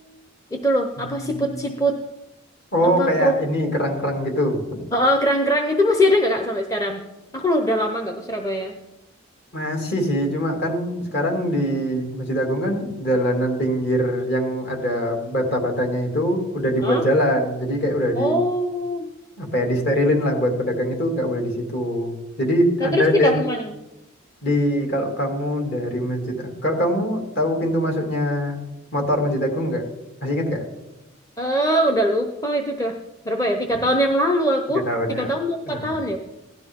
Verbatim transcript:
Itu loh, apa siput-siput Oh, apa kayak kru ini kerang-kerang gitu. uh, kerang-kerang itu masih ada nggak Kak sampai sekarang? Aku loh udah lama nggak ke Surabaya. Masih sih, cuma kan sekarang di Masjid Agung kan jalanan pinggir yang ada bata-batanya itu udah dibuat Hah? jalan. Jadi kayak udah di Oh, apa ya disterilin lah buat pedagang itu nggak boleh di situ. Jadi nah, ada terus pindah kayak kemana? di kalau kamu dari Masjid Agung, kalau kamu tahu pintu masuknya motor Masjid Agung nggak? Masih ingat nggak? Ah, udah lupa itu udah berapa ya? Tiga tahun yang lalu aku. Tiga tahun Tiga ya. tahun, empat tahun ya.